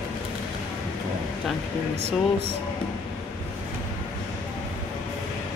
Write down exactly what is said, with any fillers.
Dunk it in the sauce.